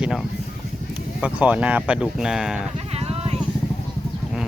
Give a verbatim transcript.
พี่น้องปลาขอนาปลาดุกนาอื